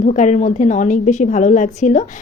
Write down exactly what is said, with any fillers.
অন্ধকারের মধ্যে না অনেক বেশি ভালো লাগছিল।